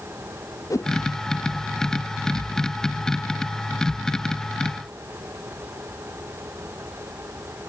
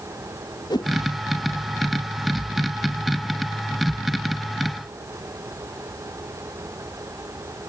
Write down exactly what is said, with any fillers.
(no speech)